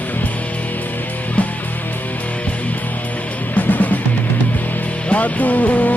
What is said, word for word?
Satu